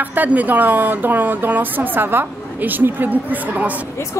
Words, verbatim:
Artade, mais dans l'ensemble ça va et je m'y plais beaucoup sur Drancy. Est-ce qu'on